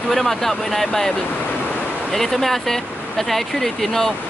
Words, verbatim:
What them talk about in the Bible. You get to me I say, that's a Trinity now.